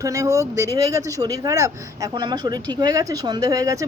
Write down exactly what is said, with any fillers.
উঠোনে হোক, দেরি হয়ে গেছে, শরীর খারাপ, এখন আমার শরীর ঠিক হয়ে গেছে, সন্ধে হয়ে গেছে